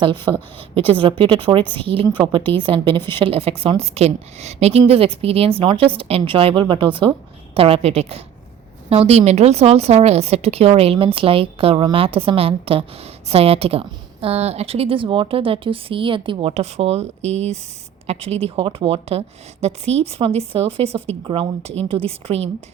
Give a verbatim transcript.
sulfur, which is reputed for its healing properties and beneficial effects on skin, making this experience not just enjoyable but also therapeutic. Now, the mineral salts are uh, said to cure ailments like uh, rheumatism and uh, sciatica. Uh, actually, this water that you see at the waterfall is actually the hot water that seeps from the surface of the ground into the stream